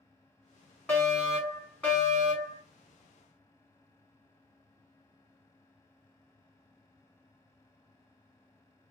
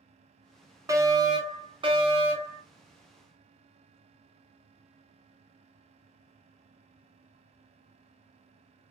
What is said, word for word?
(no speech)